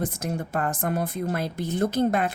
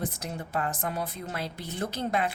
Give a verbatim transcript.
visiting the past. Some of you might be looking back